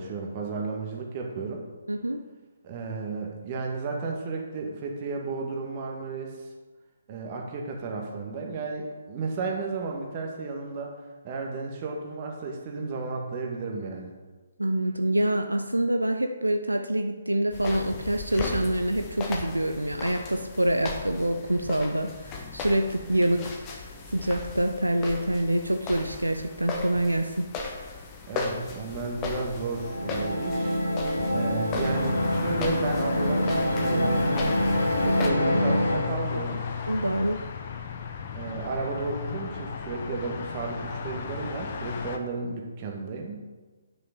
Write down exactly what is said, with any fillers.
Pazarlamacılık yapıyorum. Hı hı. Ee, yani zaten sürekli Fethiye, Bodrum, Marmaris, e, Akyaka taraflarındayım. Yani mesai ne zaman biterse yanımda eğer deniz şortum varsa istediğim zaman atlayabilirim yani. Anladım. Ya aslında ben hep böyle tatile gittiğimde falan ders çalışanları hep çok üzülüyorum ya. Ayakta spor ayakkabı, o kumsalda. Sürekli giyiyorum. Sıcakta, terliği, terliği çok iyiymiş gerçekten. Kolay gelsin. Evet, onlar biraz zor oluyor. Ee, yani şimdi ben onların e, arabada olduğum için sürekli ya da sabit müşterilerim var. Sürekli onların dükkanındayım.